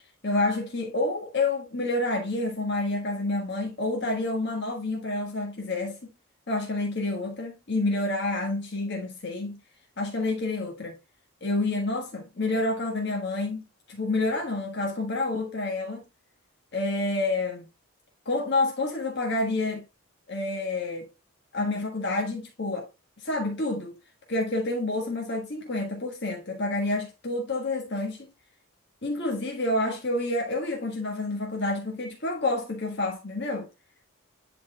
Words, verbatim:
Eu acho que ou eu melhoraria, reformaria a casa da minha mãe, ou daria uma novinha para ela se ela quisesse. Eu acho que ela ia querer outra e melhorar a antiga, não sei. Acho que ela ia querer outra. Eu ia, nossa, melhorar o carro da minha mãe. Tipo, melhorar não, no caso, comprar outro pra ela. É, com, nossa, com certeza eu pagaria é, a minha faculdade, tipo, sabe, tudo. Porque aqui eu tenho bolsa, mas só de cinquenta por cento. Eu pagaria, acho que tudo, todo o restante. Inclusive, eu acho que eu ia, eu ia continuar fazendo faculdade, porque, tipo, eu gosto do que eu faço, entendeu?